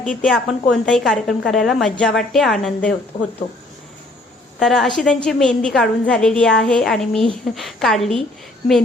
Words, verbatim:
की ते आपण कोणताही कार्यक्रम करायला मज्जा वाटते, आनंद होतो. तर अशी त्यांची मेहंदी काढून झालेली आहे आणि मी काढली मेहंदी.